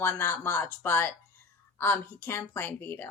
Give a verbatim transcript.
won that much, but um, he can plan veto.